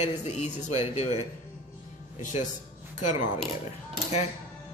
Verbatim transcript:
That is the easiest way to do it. It's just cut them all together, okay?